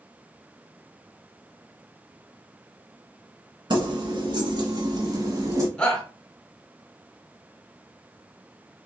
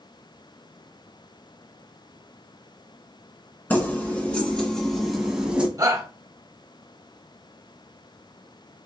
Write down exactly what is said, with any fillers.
Ah!